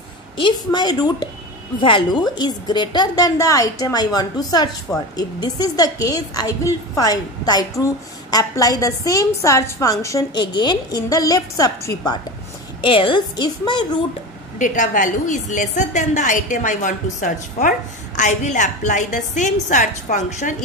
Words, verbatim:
If my root value is greater than the item I want to search for, if this is the case, I will find try to apply the same search function again in the left subtree part. Else, if my root data value is lesser than the item I want to search for, I will apply the same search function